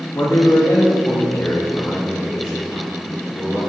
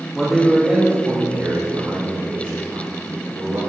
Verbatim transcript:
What they were then reporting here is behind the basic content. So what